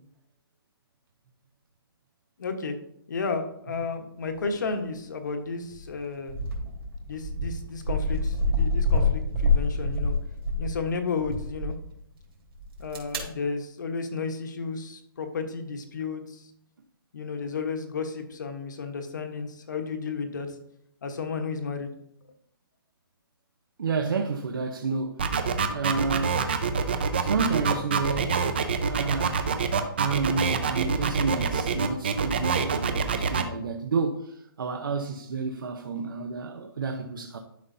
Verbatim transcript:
Okay, yeah. Uh, my question is about this, uh, this, this, this conflict, this conflict prevention. You know, in some neighborhoods, you know, uh, there's always noise issues, property disputes. You know, there's always gossips and misunderstandings. How do you deal with that as someone who is married? Yeah, thank you for that. You know, uh, sometimes you know, uh, I'm I'm a person that's not open up or something like that. Though our house is very far from another other people's house.